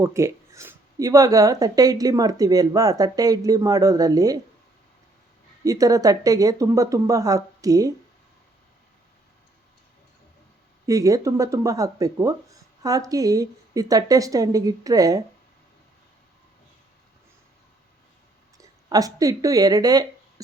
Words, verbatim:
Okay, ಇವಾಗ ತಟ್ಟೆ ಇಡ್ಲಿ ಮಾಡ್ತೀವಿ ಅಲ್ವಾ, ತಟ್ಟೆ ಇಡ್ಲಿ ಮಾಡೋದ್ರಲ್ಲಿ ಈ ಥರ ತಟ್ಟೆಗೆ ತುಂಬ ತುಂಬ ಹಾಕಿ ಹೀಗೆ ತುಂಬ ತುಂಬ ಹಾಕಬೇಕು. ಹಾಕಿ ಈ ತಟ್ಟೆ ಸ್ಟ್ಯಾಂಡಿಗೆ ಇಟ್ಟರೆ ಅಷ್ಟಿಟ್ಟು ಎರಡೇ